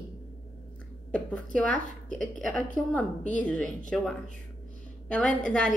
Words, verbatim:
É porque eu acho que aqui é uma B, gente, eu acho. Ela é da área